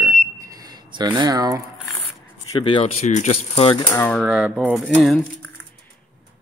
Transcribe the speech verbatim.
So now, should be able to just plug our uh, bulb in.